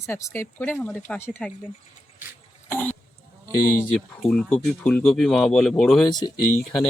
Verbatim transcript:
Subscribe করে আমাদের পাশে থাকবেন। এই যে ফুলকপি ফুলকপি মা বলে বড় হয়েছে, এইখানে